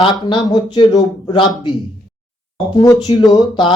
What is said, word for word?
ডাক নাম হচ্ছে রাব্বি। স্বপ্ন ছিল তার